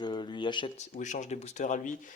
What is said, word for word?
je lui achète ou échange des boosters à lui